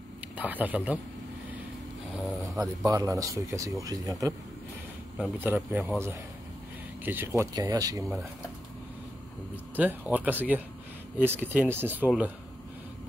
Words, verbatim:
taxta qildim. Hali barlarni stoykasiga o'xshaydigan qilib. Men bu tarafga ham hozir kechiqayotgan yashigim mana bitta. Orqasiga eski tennisni stolni